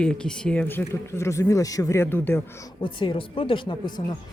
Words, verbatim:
Якісь я вже тут зрозуміла, що в ряду, де оцей розпродаж написано